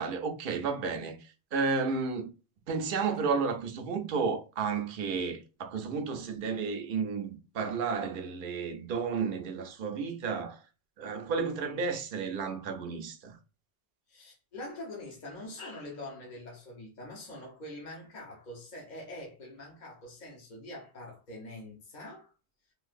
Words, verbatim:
Ale, ok, va bene. Ehm, pensiamo però allora a questo punto anche, a questo punto se deve in- parlare delle donne, della sua vita, eh, quale potrebbe essere l'antagonista? L'antagonista non sono le donne della sua vita, ma sono quel mancato, se- è, è quel mancato senso di appartenenza